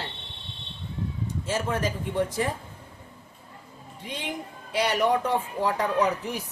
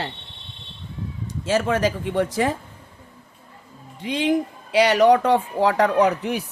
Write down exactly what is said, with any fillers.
এরপরে দেখো কি বলছে, drink a lot of water or juice